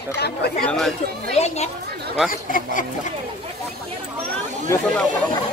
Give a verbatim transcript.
Mana? Wah, biasa lah.